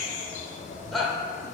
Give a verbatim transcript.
(no speech)